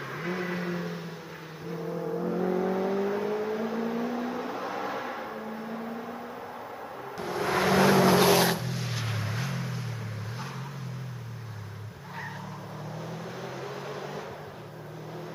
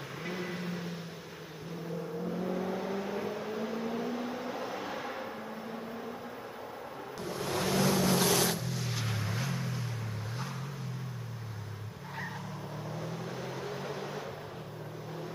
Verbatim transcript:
(no speech)